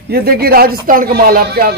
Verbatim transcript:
ये देखिए राजस्थान का माल, आप क्या